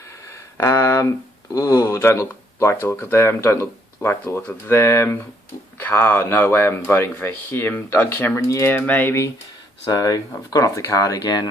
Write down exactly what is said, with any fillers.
Um, ooh, don't look like the look of them, don't look like the look of them. Carr, no way I'm voting for him. Doug Cameron, yeah, maybe. So, I've gone off the card again.